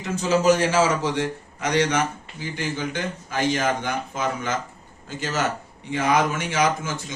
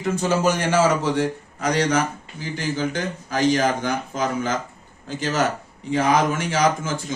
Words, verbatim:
சொல்லும் பொழுது என்ன வரப்போகுது, அதே தான் V two equal to IR தான் ஃபார்முலா. ஓகேவா, இங்க ஆர் ஒன் இங்க ஆர் டூன்னு வச்சுக்கலாம்.